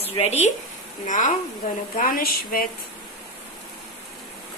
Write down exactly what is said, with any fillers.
Ready? Now I'm gonna garnish with